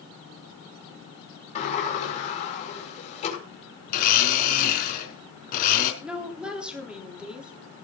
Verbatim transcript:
No, let us remain in these.